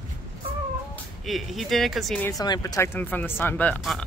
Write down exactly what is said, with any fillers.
He, he did it because he needs something to protect him from the sun, but uh,